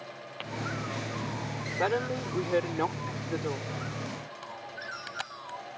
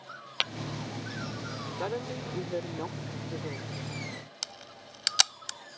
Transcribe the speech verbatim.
Suddenly we heard a knock at the door.